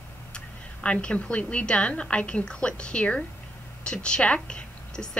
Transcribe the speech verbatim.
I'm completely done. I can click here to check to say